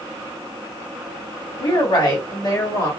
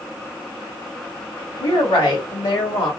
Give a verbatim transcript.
We are right and they are wrong.